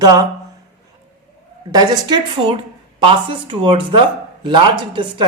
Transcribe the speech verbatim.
The digested food passes towards the large intestine